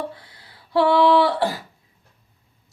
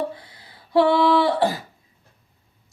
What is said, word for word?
हो